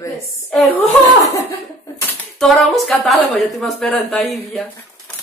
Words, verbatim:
Εγώ! Τώρα όμως κατάλαβα γιατί μας πέραν τα ίδια.